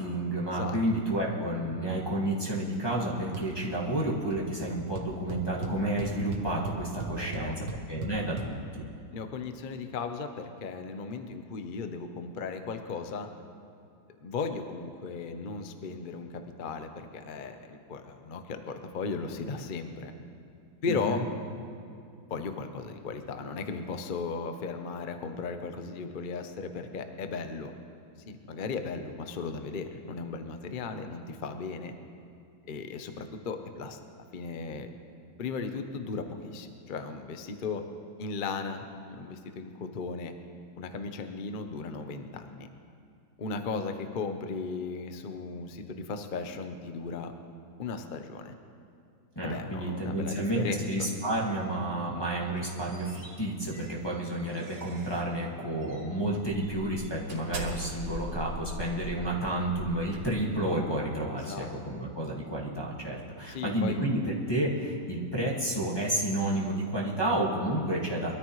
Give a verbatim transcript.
Ma Sa quindi tu ecco, ne hai cognizione di causa perché ci lavori oppure ti sei un po' documentato? Come hai sviluppato questa coscienza? Perché non è da tutti. Ne ho cognizione di causa perché nel momento in cui io devo comprare qualcosa, eh, voglio comunque non spendere un capitale perché eh, il por- un occhio al portafoglio lo si dà sempre, Mhm. però voglio qualcosa di qualità, non è che mi posso fermare a comprare qualcosa di poliestere perché è bello. Sì, magari è bello, ma solo da vedere, non è un bel materiale, non ti fa bene e, e soprattutto è plastica. Alla fine, prima di tutto, dura pochissimo, cioè un vestito in lana, un vestito in cotone, una camicia in lino durano venti anni. Una cosa che compri su un sito di fast fashion ti dura una stagione. E Eh, beh, quindi no, una bella tendenzialmente si differenza. risparmia, ma, ma è un risparmio fittizio perché poi bisognerebbe comprarne ecco, molte di più rispetto magari a un singolo capo, spendere una tantum il triplo e poi ritrovarsi ecco, con Esatto. una cosa di qualità, certo. Ma Sì, dimmi, poi quindi per te il prezzo è sinonimo di qualità o comunque c'è da